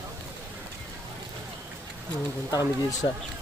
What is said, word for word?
Punta kami dito sa